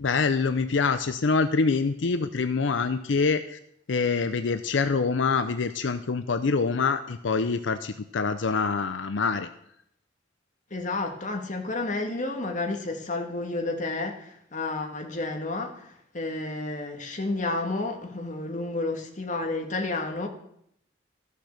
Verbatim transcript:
Bello, mi piace, se no altrimenti potremmo anche eh, vederci a Roma, vederci anche un po' di Roma e poi farci tutta la zona mare. Esatto, anzi ancora meglio, magari se salgo io da te a, a Genova, eh, scendiamo eh, lungo lo stivale italiano